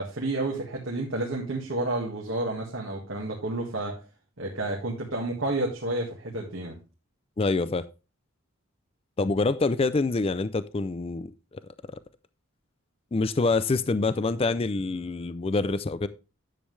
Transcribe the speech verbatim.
فري قوي في الحته دي، انت لازم تمشي ورا الوزاره مثلا او الكلام ده كله، فكنت بتبقى مقيد شويه في الحتت دي يعني. ايوه فاهم. طب وجربت قبل كده تنزل يعني انت تكون مش تبقى اسيستنت بقى، تبقى انت يعني المدرس او كده؟